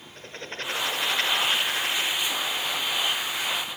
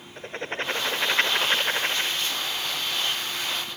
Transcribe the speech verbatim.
(no speech)